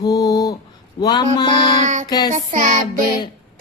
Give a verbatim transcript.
hu wa ma kasab